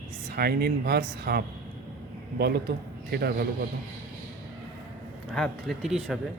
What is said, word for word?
Sign inverse half বলো তো থিটার ভ্যালু কত? হাফ তাহলে তিরিশ হবে।